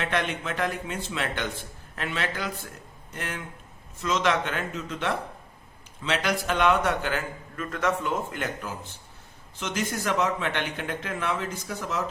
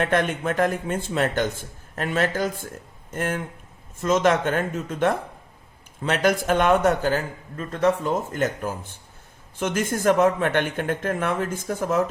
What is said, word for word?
metallic. Metallic means metals, and metals in flow the current due to the metals allow the current due to the flow of electrons. So this is about metallic conductor. Now we discuss about